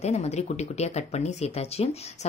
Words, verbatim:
இந்த மாதிரி குட்டி குட்டியா கட் பண்ணி சேர்த்தாச்சு.